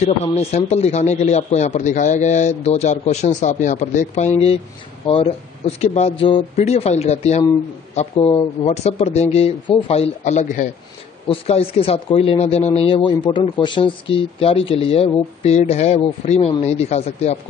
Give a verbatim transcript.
सिर्फ हमने सैंपल दिखाने के लिए आपको यहाँ पर दिखाया गया है। दो चार क्वेश्चंस आप यहाँ पर देख पाएंगे और उसके बाद जो पीडीएफ फाइल रहती है हम आपको व्हाट्सएप पर देंगे, वो फाइल अलग है, उसका इसके साथ कोई लेना देना नहीं है। वो इम्पोर्टेंट क्वेश्चंस की तैयारी के लिए है, वो पेड है, वो फ्री में हम नहीं दिखा सकते आपको।